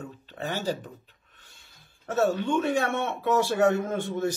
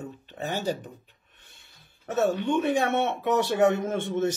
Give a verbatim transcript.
brutto, è veramente brutto. Allora, l'unica cosa che uno si potesse